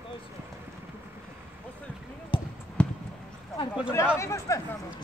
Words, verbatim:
Ajde, pođemo. Imaš me.